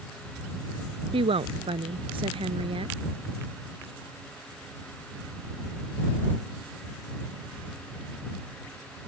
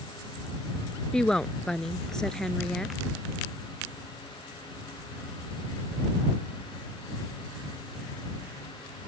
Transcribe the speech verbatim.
"We won't, Bunny," said Henriette.